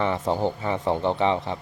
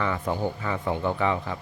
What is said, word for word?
ห้า สอง หก ห้า สอง เก้า เก้าครับ